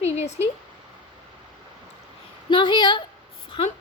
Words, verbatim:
previously. Now here हम